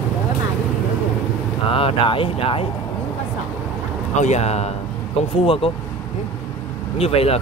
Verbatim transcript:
Đợi mà đi nữa buồn. À, đãi, đãi. Có sọ. Ôi dạ, công phu à cô? Ừ. Như vậy là